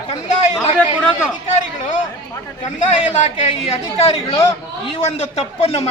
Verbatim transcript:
ಕಂದಾಯ ಇಲಾಖೆ ಅಧಿಕಾರಿಗಳು ಕಂದಾಯ ಇಲಾಖೆ ಈ ಅಧಿಕಾರಿಗಳು ಈ ಒಂದು ತಪ್ಪನ್ನು